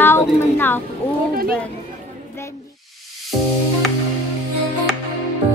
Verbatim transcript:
Daumen nach oben.